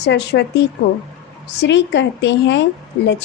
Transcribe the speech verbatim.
सरस्वती को। श्री कहते हैं लक्ष्मी